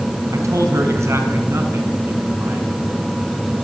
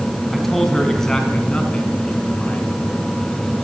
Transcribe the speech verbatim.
I told her exactly nothing.